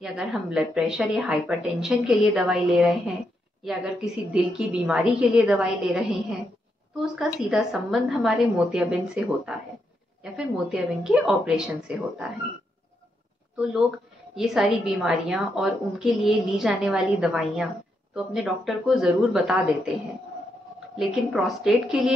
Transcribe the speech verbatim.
या अगर हम ब्लड प्रेशर या हाइपरटेंशन के लिए दवाई ले रहे हैं या अगर किसी दिल की बीमारी के लिए दवाई ले रहे हैं तो उसका सीधा संबंध हमारे मोतियाबिंद से होता है या फिर मोतियाबिंद के ऑपरेशन से होता है। तो लोग ये सारी बीमारियां और उनके लिए ली जाने वाली दवाइयां तो अपने डॉक्टर को ज़रूर बता देते हैं, लेकिन प्रोस्टेट के लिए